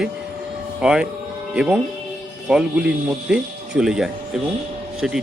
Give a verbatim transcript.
হয় এবং ফলগুলির মধ্যে চলে যায় এবং সেটি